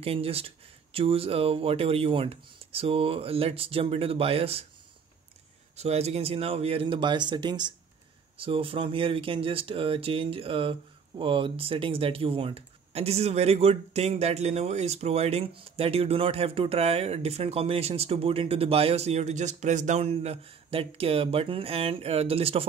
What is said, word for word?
you can just choose uh, whatever you want. So let's jump into the BIOS. So as you can see, now we are in the BIOS settings. So from here we can just uh, change uh, uh, settings that you want. And this is a very good thing that Lenovo is providing, that you do not have to try different combinations to boot into the BIOS. You have to just press down that uh, button and uh, the list of